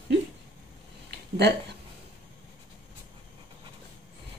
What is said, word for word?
ده